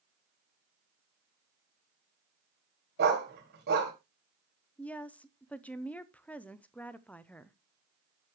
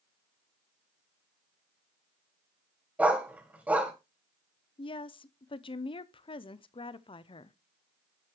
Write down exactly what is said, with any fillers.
Yes, but your mere presence gratified her.